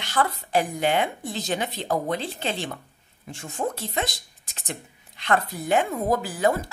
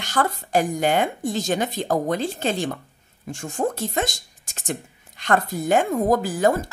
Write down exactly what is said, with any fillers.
حرف اللام اللي جانا في أول الكلمة. نشوفوا كيفاش تكتب حرف اللام. هو باللون